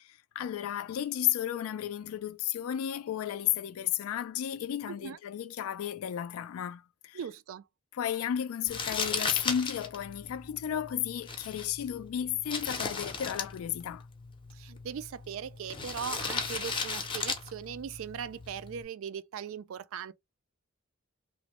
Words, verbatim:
Allora, leggi solo una breve introduzione o la lista dei personaggi, evitando i Mh-mh. dettagli chiave della trama. Giusto. Puoi anche consultare i riassunti dopo ogni capitolo, così chiarisci i dubbi senza perdere però la curiosità. Devi sapere che però anche dopo una spiegazione mi sembra di perdere dei dettagli importanti.